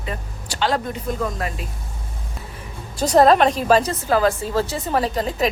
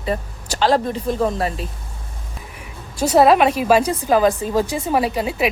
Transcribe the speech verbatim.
చాలా బ్యూటిఫుల్గా ఉందండి. చూసారా మనకి బంచెస్ ఫ్లవర్స్ ఇవి వచ్చేసి మనకి థ్రెడ్